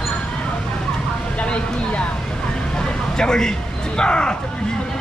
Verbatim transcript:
加杯鸡呀！加杯鸡，啊！加杯鸡。